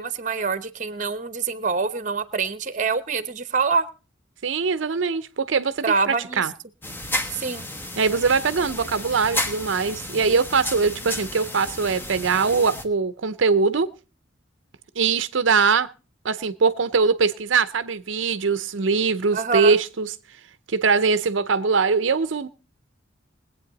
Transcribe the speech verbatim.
assim, maior de quem não desenvolve, não aprende, é o medo de falar. Sim, exatamente. Porque você Trava tem que praticar. Nisso. Sim. E aí você vai pegando vocabulário e tudo mais. E aí eu faço, eu, tipo assim, o que eu faço é pegar o, o conteúdo e estudar, assim, por conteúdo, pesquisar, sabe? Vídeos, livros, uhum. textos que trazem esse vocabulário. E eu uso